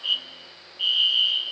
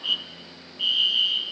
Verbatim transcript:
(no speech)